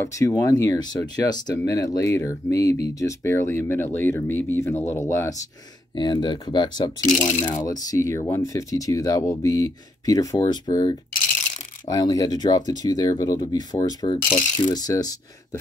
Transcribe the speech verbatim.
two one here, so just a minute later, maybe, just barely a minute later, maybe even a little less. And uh, Quebec's up two one now. Let's see here, one fifty-two, that will be Peter Forsberg. I only had to drop the two there, but it'll be Forsberg plus two assists. The